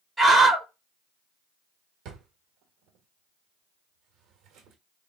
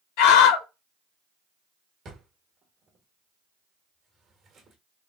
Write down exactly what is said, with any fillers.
(no speech)